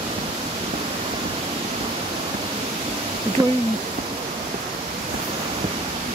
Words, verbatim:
Enjoy.